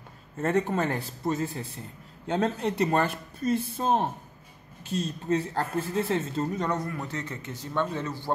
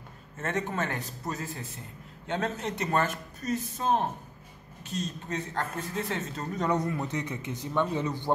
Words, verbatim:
Regardez comment elle a exposé ses seins. Il y a même un témoignage puissant qui a précédé cette vidéo. Nous allons vous montrer quelques images. Vous allez voir